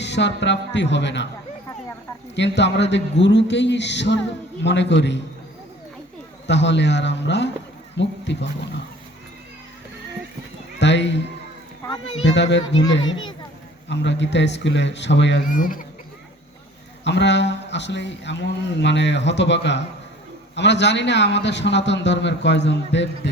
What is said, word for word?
ঈশ্বর প্রাপ্তি হবে না। কিন্তু আমরা যদি গুরুকেই ঈশ্বর মনে করি তাহলে আর আমরা মুক্তি পাব না। তাই ভেদাভেদ ভুলে আমরা গীতা স্কুলে সবাই আসবো। আমরা আসলে এমন মানে হতভাগা, আমরা জানি না আমাদের সনাতন ধর্মের কয়জন দেব দেব